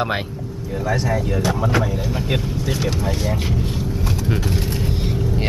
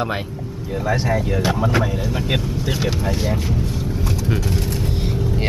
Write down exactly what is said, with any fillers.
Mày vừa lái xe vừa gặm bánh mì để nó tiết tiết kiệm thời gian.